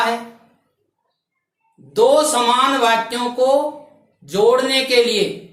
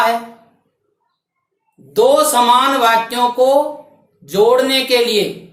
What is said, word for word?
है। दो समान वाक्यों को जोड़ने के लिए